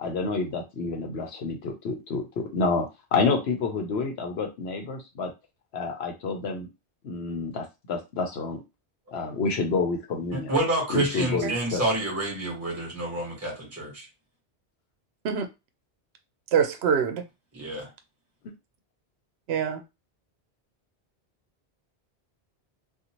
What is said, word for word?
I don't know if that's even a blasphemy to, to, to, to no. I know people who do it. I've got neighbors, but uh, I told them mm, that's, that's, that's wrong. Uh, we should go with communion. What about Christians in Saudi Arabia where there's no Roman Catholic Church? They're screwed. Yeah. Yeah.